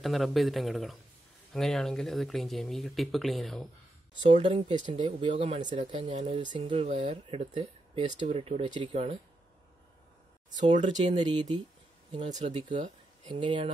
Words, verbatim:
പെട്ടെന്ന് റബ്ബ് ചെയ്തിട്ട് അങ്ങ് എടുക്കണം. അങ്ങനെയാണെങ്കിൽ അത് ക്ലീൻ ചെയ്യും, ഈ ടിപ്പ് ക്ലീൻ ആവും. സോൾഡറിങ് പേസ്റ്റിൻ്റെ ഉപയോഗം മനസ്സിലാക്കാൻ ഞാനൊരു സിംഗിൾ വയർ എടുത്ത് പേസ്റ്റ് പുരട്ടി ഇവിടെ വെച്ചിരിക്കുകയാണ്. സോൾഡർ ചെയ്യുന്ന രീതി നിങ്ങൾ ശ്രദ്ധിക്കുക. എങ്ങനെയാണ്